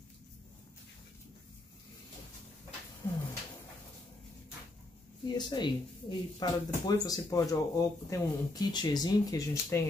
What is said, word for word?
E é isso aí. E para depois você pode, ou, ou tem um kitzinho que a gente tem